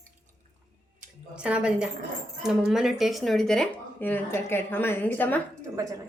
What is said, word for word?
ಚೆನ್ನಾಗಿ ಬಂದಿದೆ. ನಮ್ಮಮ್ಮನ ಟೇಸ್ಟ್ ನೋಡಿದ್ದಾರೆ ಏನಂತ ಕೇಳಿ. ಅಮ್ಮ ಹೆಂಗಿತ್ತಮ್ಮ? ತುಂಬ ಚೆನ್ನಾಗಿ.